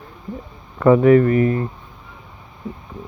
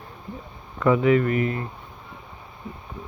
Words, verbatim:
ਕਦੇ ਵੀ